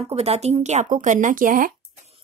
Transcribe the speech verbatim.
आपको बताती हूँ कि आपको करना क्या है।